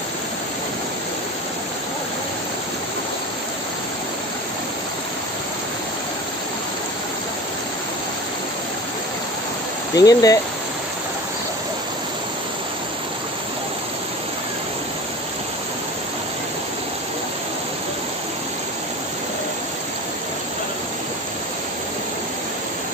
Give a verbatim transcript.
Dingin, Dek.